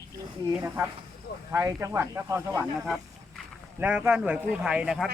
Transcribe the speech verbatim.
ทีนะครับไทยจังหวัดนครสวรรค์นะครับแล้วก็หน่วยกู้ภัยนะครับ